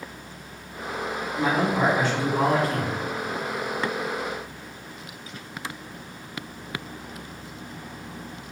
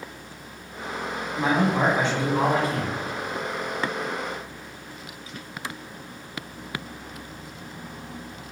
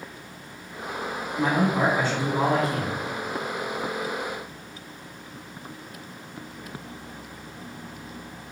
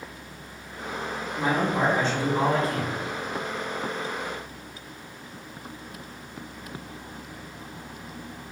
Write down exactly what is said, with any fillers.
For my own part, I shall do all I can.